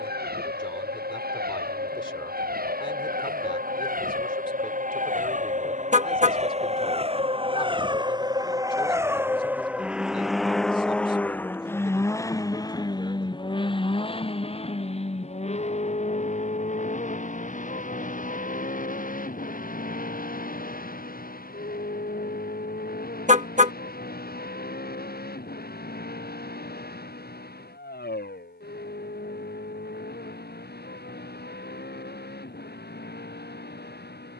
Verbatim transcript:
Peter John had left the Bible with the sheriff and had come back with his worship's cook to the Mary Greenwood, as has just been told. However, there were a few chosen members of his band, and some swerved, and the Greenwood drew